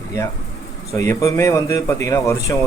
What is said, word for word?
ஏன் ஸோ எப்போவுமே வந்து பார்த்திங்கன்னா வருஷம்